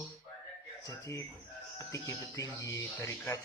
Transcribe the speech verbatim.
jadi petinggi-petinggi dari kerajaan